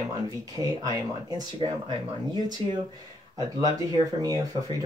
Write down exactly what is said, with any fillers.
I'm on V K, I am on Instagram, I am on YouTube. I'd love to hear from you. Feel free to